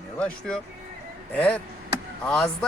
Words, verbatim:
başlıyor. Eğer ağızda